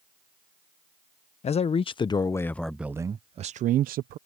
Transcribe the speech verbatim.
As I reached the doorway of our building, a strange surprise